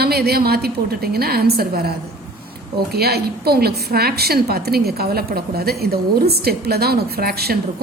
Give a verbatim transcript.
நாம எதையா மாற்றி போட்டுட்டிங்கன்னா ஆன்சர் வராது. ஓகேயா? இப்போ உங்களுக்கு ஃப்ராக்ஷன் பார்த்து நீங்கள் கவலைப்படக்கூடாது. இந்த ஒரு ஸ்டெப்பில் தான் உனக்கு ஃப்ராக்ஷன் இருக்கும்.